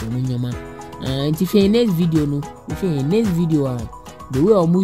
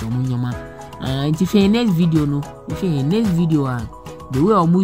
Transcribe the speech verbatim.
omo nyoma. And if in next video no, if in next video ah, the way omo